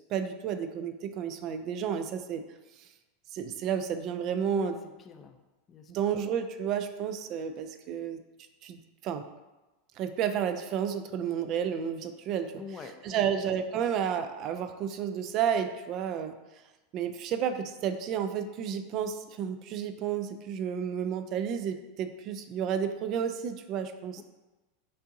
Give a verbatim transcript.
pas du tout à déconnecter quand ils sont avec des gens et ça, c'est c'est c'est là où ça devient vraiment C'est pire là, bien sûr. dangereux, tu vois? Je pense, heu, parce que tu tu enfin, tu arrives plus à faire la différence entre le monde réel et le monde virtuel, tu vois? Ouais. J'a j'arrive quand même à à avoir conscience de ça et tu vois, heu, mais je sais pas, petit à petit, en fait, plus j'y pense, enfin, plus j'y pense et plus je me mentalise et peut-être plus il y aura des progrès aussi, tu vois, je pense.